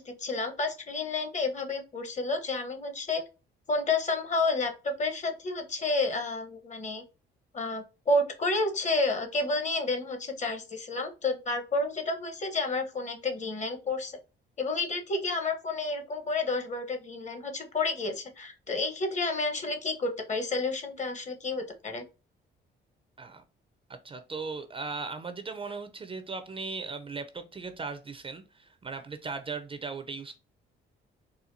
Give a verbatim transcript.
দিচ্ছিলাম first green লাইনটা এভাবেই পড়ছিল যে আমি হচ্ছে ফোনটা সামহাও ল্যাপটপের সাথে হচ্ছে মানে পোর্ট করে হচ্ছে কেবল নিয়ে দেন হচ্ছে চার্জ দিছিলাম। তো তারপর যেটা হয়েছে যে আমার ফোনে একটা গ্রিন লাইন পড়ছে এবং এটার থেকে আমার ফোনে এরকম করে দশ বারোটা গ্রিন লাইন হচ্ছে পড়ে গিয়েছে। তো এই ক্ষেত্রে আমি আসলে কি করতে পারি, সলিউশনটা আসলে কি হতে পারে? আহ, আচ্ছা, তো আহ, আমার যেটা মনে হচ্ছে যেহেতু আপনি ল্যাপটপ থেকে চার্জ দিছেন, মানে আপনি চার্জার যেটা ওটা ইউজ